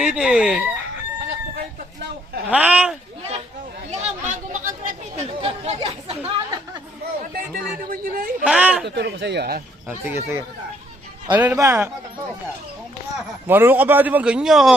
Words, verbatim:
Ini. Anak mo kayong tatlaw. Ha? Yan, bago makagraduate, tutulong ka niya sa anak. Patay-dali naman yun ay. Ha? Tutulong ko sa iyo, ha? Ah, sige, sige. Ano na ba? Marunong ka ba di ba ganyan?